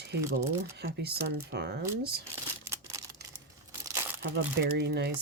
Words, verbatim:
table. Happy Sun Farms. Have a very nice